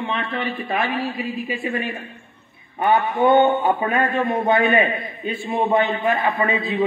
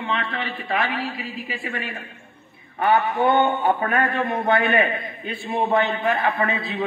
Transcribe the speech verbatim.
Master वाली किताब ही नहीं खरीदी, कैसे बनेगा? आपको अपना जो मोबाइल है, इस मोबाइल पर अपने जीवन